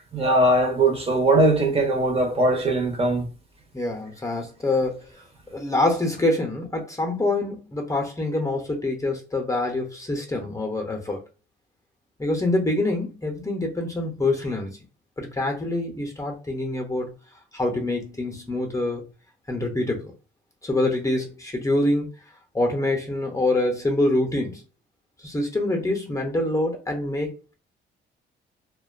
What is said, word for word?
Yeah, I'm good. So, what are you thinking about the partial income? Yeah, so as the last discussion, at some point, the partial income also teaches the value of system over effort. Because in the beginning, everything depends on personal energy. But gradually, you start thinking about how to make things smoother and repeatable. So whether it is scheduling, automation, or uh, simple routines, so system reduce mental load and make